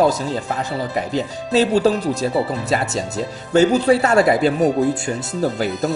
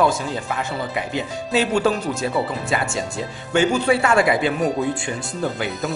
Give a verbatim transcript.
造型也发生了改变，内部灯组结构更加简洁。尾部最大的改变莫过于全新的尾灯